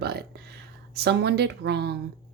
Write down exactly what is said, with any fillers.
but someone did wrong.